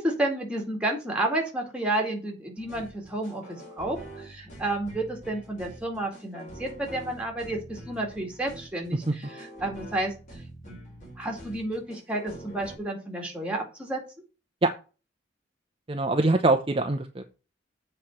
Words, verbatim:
ist es denn mit diesen ganzen Arbeitsmaterialien, d die man fürs Homeoffice braucht? Ähm, wird es denn von der Firma finanziert, bei der man arbeitet? Jetzt bist du natürlich selbstständig. Ähm, das heißt, hast du die Möglichkeit, das zum Beispiel dann von der Steuer abzusetzen? Ja, genau, aber die hat ja auch jeder Angestellte.